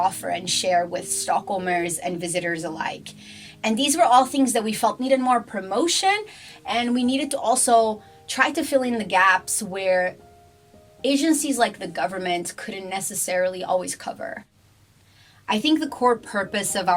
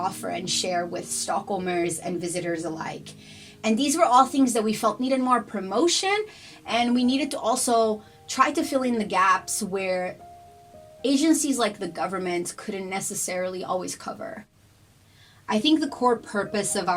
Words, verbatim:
offer and share with Stockholmers and visitors alike. And these were all things that we felt needed more promotion, and we needed to also try to fill in the gaps where agencies like the government couldn't necessarily always cover. I think the core purpose of our